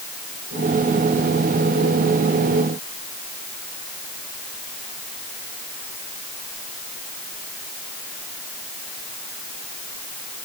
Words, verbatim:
(no speech)